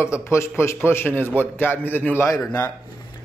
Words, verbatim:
The push, push, pushing is what got me the new lighter, not